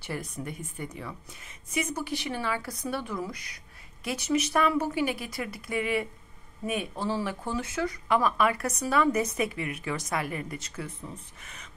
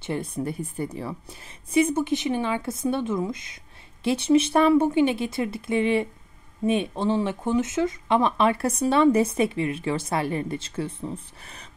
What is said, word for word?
içerisinde hissediyor. Siz bu kişinin arkasında durmuş, geçmişten bugüne getirdiklerini onunla konuşur ama arkasından destek verir görsellerinde çıkıyorsunuz.